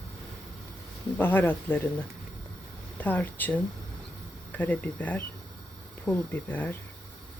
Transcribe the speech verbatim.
baharatlarını. Tarçın, karabiber, pul biber,